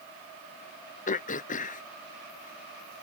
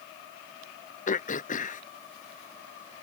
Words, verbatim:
(no speech)